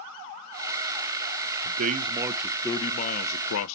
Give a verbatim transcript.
A day's march of thirty miles across